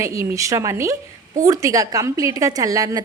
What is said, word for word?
ఈ మిశ్రమాన్ని పూర్తిగా కంప్లీట్గా చల్లారిన